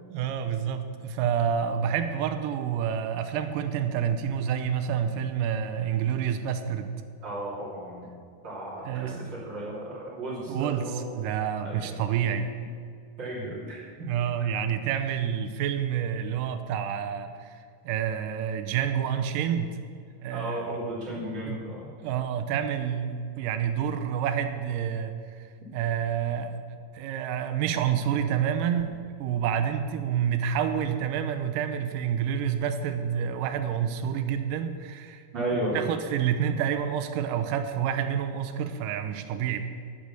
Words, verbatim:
آه بالضبط. فباحب برضه أفلام كوينتين تارانتينو زي مثلًا فيلم Inglourious Basterds. آه طبعًا، بتاع آآ كريستوفر وولتز ده اللي هو والتز ده مش أيوه. طبيعي. فاجر. آه، يعني تعمل فيلم اللي هو بتاع آآ Django Unchained آه برضه جانجو آآ جامد آه. آه، تعمل يعني دور واحد آآ آآ مش عنصري تمامًا، وبعدين تقوم متحوّل تمامًا وتعمل في Inglourious Basterds واحد عنصري جدًا، أيوه، وتاخد أيوه. في الاتنين تقريبًا أوسكار أو خَد في واحد منهم أوسكار، فمش طبيعي.